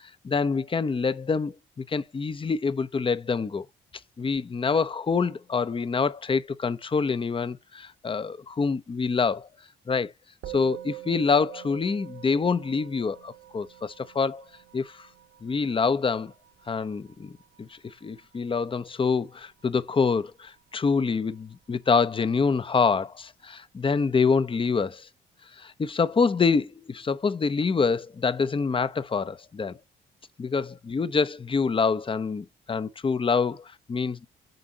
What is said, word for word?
then we can let them we can easily able to let them go. We never hold or we never try to control anyone uh, whom we love, right? So if we love truly, they won't leave you, of course. First of all, if we love them, and if, if, if we love them so to the core, truly, with with our genuine hearts, then they won't leave us. If suppose they if suppose they leave us, that doesn't matter for us then, because you just give loves, and and true love means